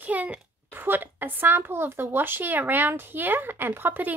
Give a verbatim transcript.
can put a sample of the washi around here and pop it in